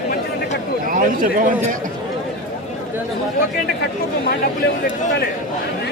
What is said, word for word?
చెప్పమంటే ఓకే అంటే కట్టుకోక మా డబ్బులు ఏమో ఎక్కుతాలే.